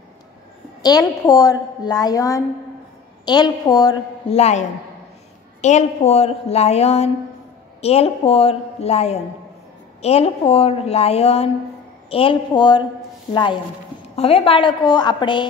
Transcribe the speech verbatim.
L for lion, L for lion, L for lion, L for lion, L for lion, L for lion. હવે બાળકો આપણે